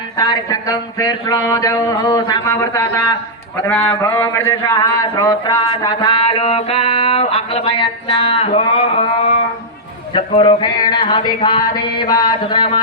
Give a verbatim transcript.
सार्घं शीर्षोदौ समावर्तता पद्माभो मृदशः श्रोत्रा तथा लोकाव अक्लपयत्न चतुरुखेण हविखा देवा